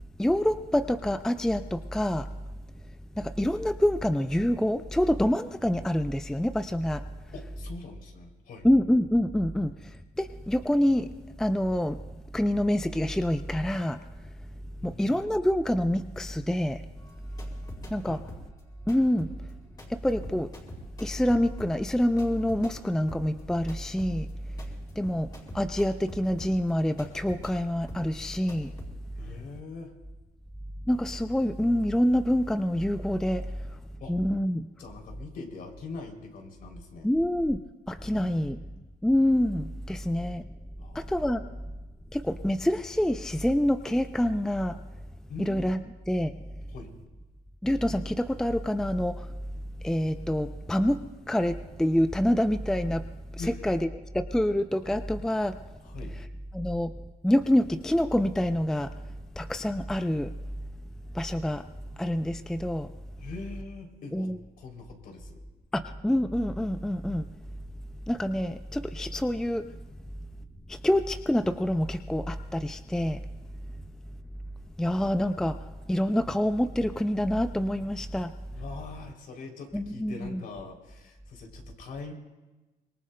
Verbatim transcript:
ヨーロッパとかアジアとか、なんかいろんな文化の融合、ちょうどど真ん中にあるんですよね、場所が。あ、そうなんですね。はい。うんうんうんうんうん。で、横にあの国の面積が広いから、もういろんな文化のミックスで、なんか、うん、やっぱりこうイスラミックなイスラムのモスクなんかもいっぱいあるし、でもアジア的な寺院もあれば教会もあるし、へえ。なんかすごい、うん、いろんな文化の融合で、あ、うん、じゃあなんか見てて飽きないって感じなんですね。うん、飽きない、うん、ですね。あとは結構珍しい自然の景観がうん。いろいろあって、はい。リュウトンさん聞いたことあるかな、あの、えっと、パムッカレっていう棚田みたいな石灰でできたプールとか、あとははい。あのニョキニョキキノコみたいのがたくさんある場所があるんですけど、へえ、え、わうん、かんなかったです。あ、うんうんうんうんうん。なんかね、ちょっとひそういう秘境チックなところも結構あったりして、いやーなんかいろんな顔を持ってる国だなと思いました。ああ、それちょっうと聞いてなんん。か、そうですね、ちょっとタイ